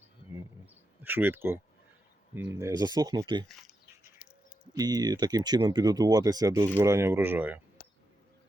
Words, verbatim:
швидко засохнути і таким чином підготуватися до збирання врожаю.